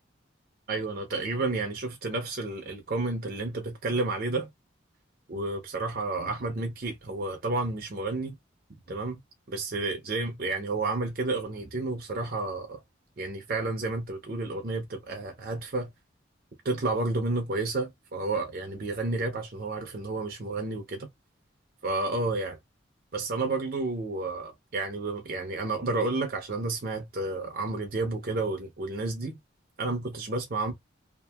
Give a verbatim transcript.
ايوه، انا تقريبا يعني شفت نفس الكومنت اللي انت بتتكلم عليه ده. وبصراحة أحمد مكي هو طبعا مش مغني، تمام، بس زي يعني هو عمل كده أغنيتين، وبصراحة يعني فعلا زي ما أنت بتقول الأغنية بتبقى هادفة وبتطلع برضه منه كويسة. فهو يعني بيغني راب عشان هو عارف إن هو مش مغني وكده. فأه يعني، بس أنا برضه آه، يعني يعني أنا أقدر أقول لك عشان أنا سمعت آه، عمرو دياب وكده وال- والناس دي. أنا ما كنتش بسمع